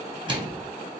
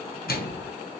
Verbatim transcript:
(no speech)